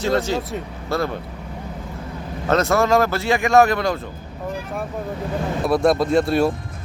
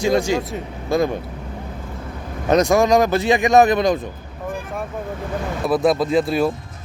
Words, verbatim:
લસ્સી બરાબર. અને સવારના અમે ભજીયા કેટલા વાગે બનાવશો? ચાર પાંચ વાગે બનાવો. બધા પદયાત્રીઓ